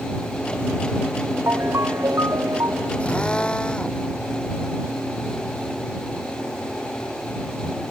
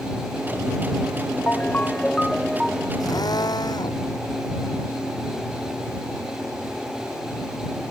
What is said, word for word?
(no speech)